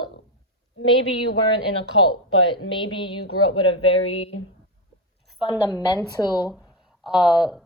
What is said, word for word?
maybe you weren't in a cult, but maybe you grew up with a very fundamental uh,